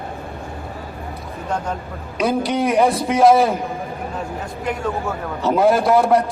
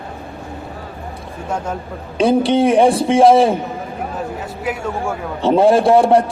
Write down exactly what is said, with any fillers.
इनकी S P I S P I लोगों को क्या हमारे दौर में